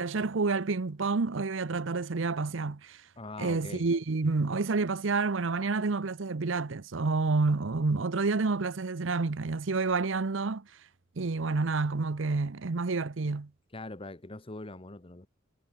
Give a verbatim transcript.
ayer jugué al ping pong, hoy voy a tratar de salir a pasear. Ah, Eh, ok. Si mm, hoy salí a pasear, bueno, mañana tengo clases de pilates o, o otro día tengo clases de cerámica y así voy variando y bueno, nada, como que es más divertido. Claro, para que no se vuelva monótono.